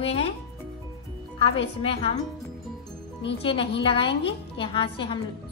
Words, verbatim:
हुए हैं। अब इसमें हम नीचे नहीं लगाएंगे, यहाँ से हम